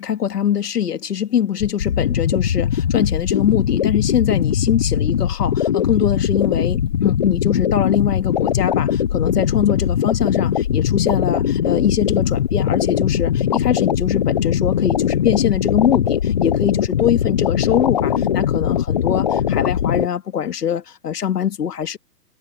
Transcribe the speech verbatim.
开阔他们的视野，其实并不是就是本着就是赚钱的这个目的，但是现在你兴起了一个号，呃，更多的是因为，嗯，你就是到了另外一个国家吧，可能在创作这个方向上也出现了呃一些这个转变，而且就是一开始你就是本着说可以就是变现的这个目的，也可以就是多一份这个收入吧，那可能很多海外华人啊，不管是呃上班族还是